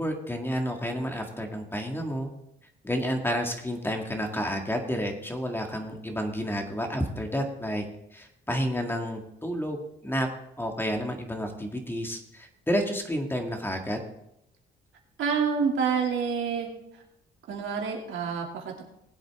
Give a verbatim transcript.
work, ganyan o kaya naman after ng pahinga mo, ganyan parang screen time ka na kaagad diretso wala kang ibang ginagawa after that like pahinga ng tulog, nap o kaya naman ibang activities, diretso screen time na kaagad? Um, bale kunwari, ah, pakatok